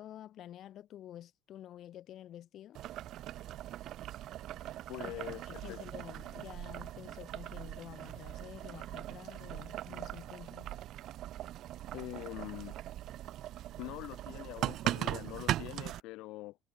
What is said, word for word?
a planearlo, tu, es- tu novia ya tiene el vestido ¿y Pues quién se lo va, ya pensó con quién lo va a mandar a hacer, lo va a comprar, o cómo es el cuento? em, no lo tiene aún todavía, no lo tiene, pero